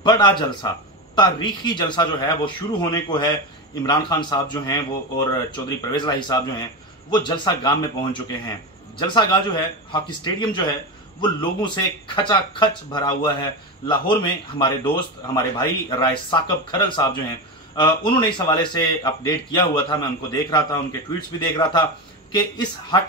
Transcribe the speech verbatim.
बड़ा जलसा, तारीखी जलसा जो है वो शुरू होने को है। इमरान खान साहब जो हैं वो और चौधरी परवेज इलाही साहब जो हैं वो जलसा गाह में पहुंच चुके हैं। जलसा गाह जो है, हॉकी स्टेडियम जो है वो लोगों से खचाखच भरा हुआ है। लाहौर में हमारे दोस्त, हमारे भाई राय साकब खरल साहब जो हैं उन्होंने इस हवाले से अपडेट किया हुआ था, मैं उनको देख रहा था, उनके ट्वीट्स भी देख रहा था कि इस